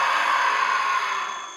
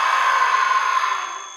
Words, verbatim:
(no speech)